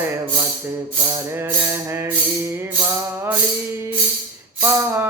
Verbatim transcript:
पर्वत पर रहने वाली पहाड़